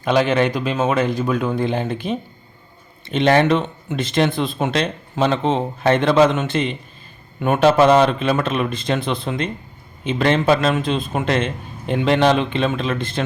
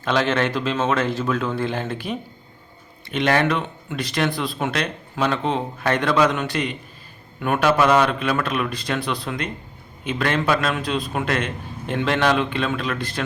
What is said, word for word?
అలాగే రైతు బీమా కూడా ఎలిజిబిలిటీ ఉంది ఈ ల్యాండ్కి. ఈ ల్యాండ్ డిస్టెన్స్ చూసుకుంటే మనకు హైదరాబాద్ నుంచి నూట పదహారు కిలోమీటర్ల డిస్టెన్స్ వస్తుంది. ఇబ్రహీంపట్నం నుంచి చూసుకుంటే ఎనభై నాలుగు కిలోమీటర్ల డిస్టెన్స్